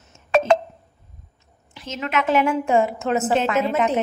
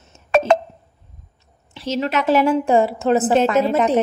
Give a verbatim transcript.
Eno टाकल्यानंतर थोडंसं batter टाकायचं.